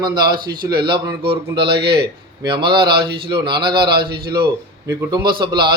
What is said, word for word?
మంది ఆశీస్సులు ఎల్లప్పుడూ కోరుకుంటూ, అలాగే మీ అమ్మగారు ఆశీస్సులు, నాన్నగారు ఆశీస్సులు, మీ కుటుంబ సభ్యుల